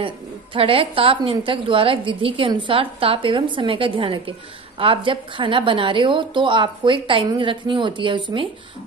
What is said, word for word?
Third ताप नियंत्रक द्वारा विधि के अनुसार ताप एवं समय का ध्यान रखें। आप जब खाना बना रहे हो तो आपको एक टाइमिंग रखनी होती है उसमें,